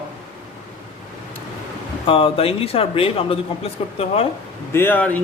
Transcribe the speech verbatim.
the English R brave আমরা যদি complex করতে হয়, দে আর